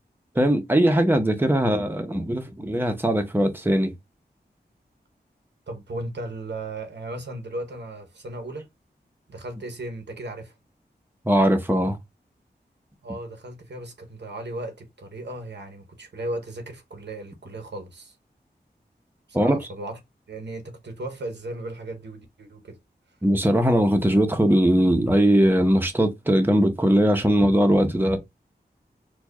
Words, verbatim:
فاهم؟ أي حاجة هتذاكرها موجودة في الكلية هتساعدك في وقت تاني. طب وانت ال يعني مثلا دلوقتي انا في سنه اولى دخلت اي سي ام، انت اكيد عارفها. أعرف أه. اه دخلت فيها، بس كانت مضيعه لي وقتي بطريقه، يعني ما كنتش بلاقي وقت اذاكر في الكليه الكليه خالص. هو أنا بصراحه بص- فما بعرفش يعني انت كنت بتوفق ازاي ما بين الحاجات دي ودي ودي وكده. بصراحة أنا ما كنتش بدخل أي نشاطات جنب الكلية عشان موضوع الوقت ده.